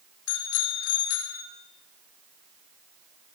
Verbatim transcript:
(no speech)